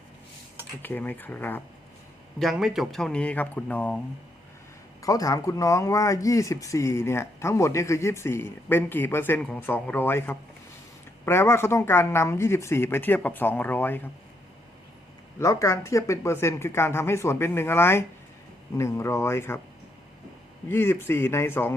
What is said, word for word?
โอเคไหมครับยังไม่จบเท่านี้ครับคุณน้องเขาถามคุณน้องว่ายี่สิบสี่เนี่ยทั้งหมดนี่คือยี่สิบสี่เป็นกี่เปอร์เซ็นต์ของสองร้อยครับแปลว่าเขาต้องการนำยี่สิบสี่ไปเทียบกับสองร้อยครับแล้วการเทียบเป็นเปอร์เซ็นต์คือการทำให้ส่วนเป็นหนึ่งอะไรหนึ่งร้อยครับยี่สิบสี่ในสอง